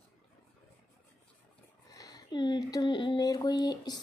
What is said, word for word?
तुम मेरे को ये